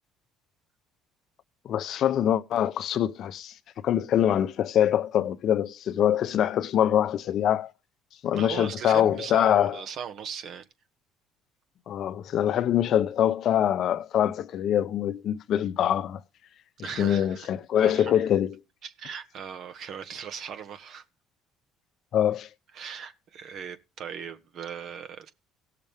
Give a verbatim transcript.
بس برضه إن هو قصته تحس هو كان بيتكلم عن الفساد أكتر وكده، بس اللي هو تحس الأحداث مرة واحدة سريعة، هو والمشهد بس بتاعه الفيلم بتاع. ساعة ساعة ونص يعني. آه بس أنا بحب المشهد بتاعه بتاع طلعت زكريا وهما الاتنين في بيت الدعارة. بس إن كان كويس في الحتة دي. اه كمان في راس حربة. آه. إيه طيب آه،